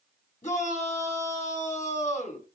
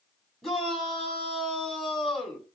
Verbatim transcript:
Gol!